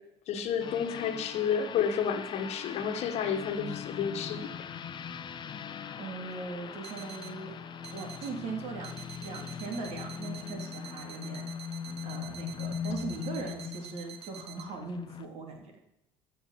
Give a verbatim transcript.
只是中餐吃或者是晚餐吃，然后剩下一餐就是随便吃。呃，就是我一天做两两天的量，那确实还有点呃那个，但是一个人其实就很好应付，我感觉。